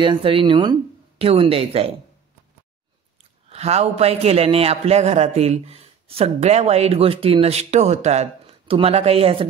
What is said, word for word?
स्थळी नेऊन ठेवून द्यायचा आहे। हा उपाय केल्याने आपल्या घरातील सगळ्या वाईट गोष्टी नष्ट होतात। तुम्हाला काही यासाठी